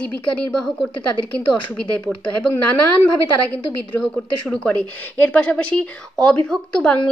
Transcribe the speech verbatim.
জীবিকা নির্বাহ করতে তাদের কিন্তু অসুবিধায় পড়তে হয় এবং নানানভাবে তারা কিন্তু বিদ্রোহ করতে শুরু করে। এর পাশাপাশি অবিভক্ত বাংলা